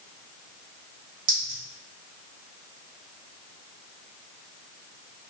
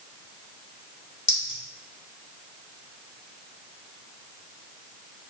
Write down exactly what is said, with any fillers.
(no speech)